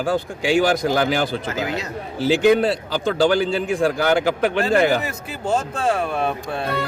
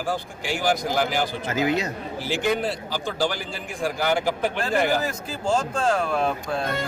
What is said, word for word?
उसका कई बार शिलान्यास हो चुका है, लेकिन अब तो डबल इंजन की सरकार है, कब तक बन जाएगा? इसकी बहुत